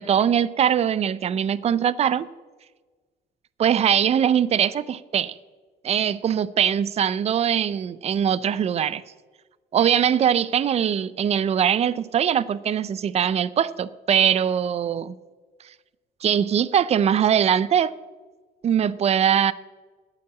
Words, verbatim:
todo en el cargo en el que a mí me contrataron, pues a ellos les interesa que esté eh, como pensando en, en otros lugares. Obviamente ahorita en el, en el lugar en el que estoy era porque necesitaban el puesto, pero quién quita que más adelante me pueda